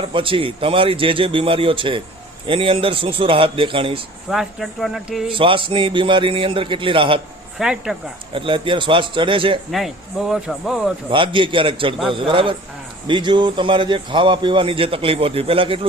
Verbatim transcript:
પછી તમારી જે જે બીમારીઓ છે એની અંદર શું શું રાહત દેખાણી? શ્વાસ ચડતો નથી. શ્વાસની બીમારીની અંદર કેટલી રાહત? સાઠ ટકા. એટલે અત્યારે શ્વાસ ચડે છે? નહીં, બહુ ઓછો, બહુ ઓછો. ભાગ્ય ક્યારેક ચડતો છે, બરાબર. બીજું તમારે જે ખાવા પીવાની જે તકલીફો હતી પેલા કેટલું